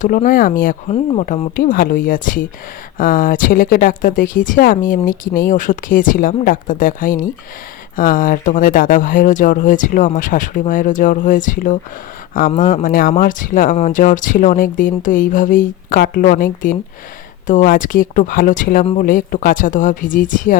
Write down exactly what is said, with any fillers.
তুলনায় আমি এখন মোটামুটি ভালোই আছি। ছেলেকে ডাক্তার দেখিয়েছি, আমি এমনি কিনেই ওষুধ খেয়েছিলাম, ডাক্তার দেখাইনি। আর তোমাদের দাদা ভাইয়েরও জ্বর হয়েছিল, আমার শাশুড়ি মায়েরও জ্বর হয়েছিল, আমার মানে আমার ছিল জ্বর ছিল অনেক দিন, তো এইভাবেই কাটলো অনেক দিন। তো আজকে একটু ভালো ছিলাম বলে একটু কাঁচা দোয়া ভিজিয়েছি আর